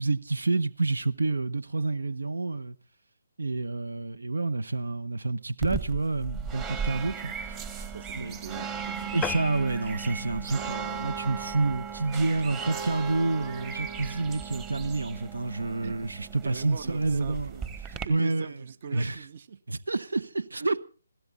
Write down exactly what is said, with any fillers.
faisait kiffer. Du coup, j'ai chopé euh, deux, trois ingrédients. Euh, et, euh, et ouais, on a, fait un, on a fait un petit plat, tu vois. Euh, et ça, ouais, non, ça c'est un truc. Là, tu me fous une petite bière, un petit cerveau, euh, mec, terminé en fait. Hein, je, je, je peux passer une soirée. Simple. Ouais, simple jusqu'au jacuzzi.